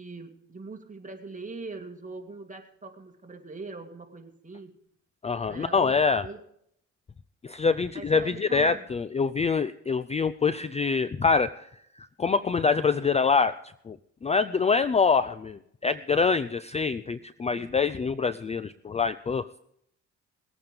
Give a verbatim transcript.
de músicos brasileiros, ou algum lugar que toca música brasileira, alguma coisa assim. Aham. Né? Não, é. Isso já vi, já vi direto. Eu vi, eu vi um post de. Cara, como a comunidade brasileira lá, tipo, não é, não é enorme. É grande, assim. Tem tipo mais de dez mil brasileiros por lá em Perth.